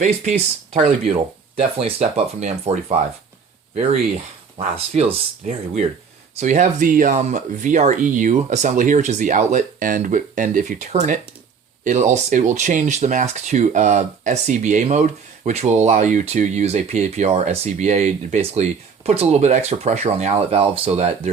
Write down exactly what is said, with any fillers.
Base piece, entirely butyl. Definitely a step up from the M forty-five. Very, wow, this feels very weird. So we have the um, V R E U assembly here, which is the outlet, and and if you turn it, it'll also, it will change the mask to uh, S C B A mode, which will allow you to use a P A P R S C B A. It basically puts a little bit extra pressure on the outlet valve so that there